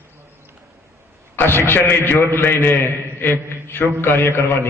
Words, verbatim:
આ શિક્ષણની જ્યોત લઈને એક શુભ કાર્ય કરવાની